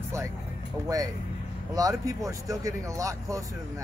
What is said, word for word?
like away. A lot of people are still getting a lot closer than that.